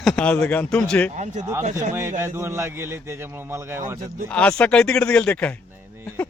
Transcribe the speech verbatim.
असं का तुमचे आमचे दुकान काय दोन लाख गेले त्याच्यामुळे मला काय वाटत नाही. आज सकाळी तिकडेच गेले ते काय नाही नाही